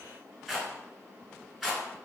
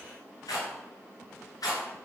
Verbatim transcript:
(no speech)